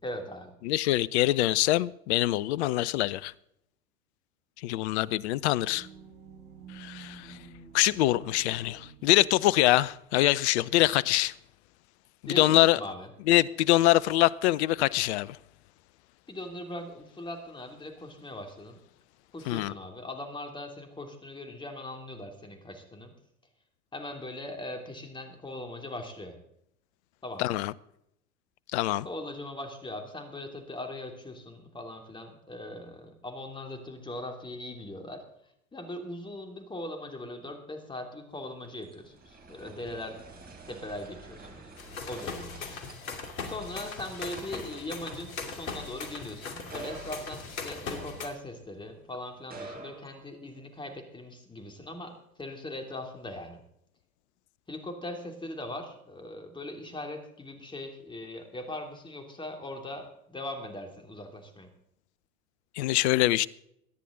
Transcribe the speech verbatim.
Evet abi. Şimdi şöyle geri dönsem benim olduğum anlaşılacak. Çünkü bunlar birbirini tanır. Küçük bir grupmuş yani. Direkt topuk ya. Ya hiçbir şey yok. Direkt kaçış. Direkt topuk mu Bidonları abi? bir de bidonları fırlattığım gibi kaçış abi. Bidonları bırak, fırlattın abi, direkt koşmaya başladın. Koşuyorsun Hmm. abi. Adamlar da senin koştuğunu görünce hemen anlıyorlar senin kaçtığını. Hemen böyle e, peşinden kovalamaca başlıyor. Tamam mı? Tamam. Tamam. Kovalacama başlıyor abi. Sen böyle tabii arayı açıyorsun falan filan. Ee, ama onlar da tabii coğrafyayı iyi biliyorlar. Yani böyle uzun bir kovalamaca, böyle dört beş saatlik bir kovalamaca yapıyorsunuz. Böyle dereler, tepeler geçiyorsunuz. O derece. Sonra sen böyle bir e, yamacın sonuna doğru geliyorsun. Böyle etraftan işte helikopter sesleri falan filan diyorsun. Böyle kendi izini kaybettirmiş gibisin ama teröristler etrafında yani. Helikopter sesleri de var. Ee, Böyle işaret gibi bir şey e, yapar mısın, yoksa orada devam mı edersin uzaklaşmaya? Şimdi şöyle bir şey.